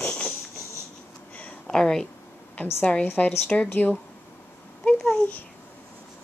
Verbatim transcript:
Alright, I'm sorry if I disturbed you. Bye-bye.